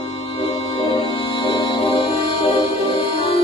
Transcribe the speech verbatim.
(no speech)